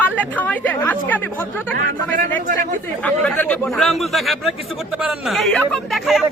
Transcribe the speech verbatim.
পারলে থামাইতেন। আজকে আমি ভদ্রতা করে থামাইছি, নেক্সট টাইম আপনাদেরকে বুড়া আঙ্গুল দেখায় আপনারা কিছু করতে পারেন না, এইরকম দেখায়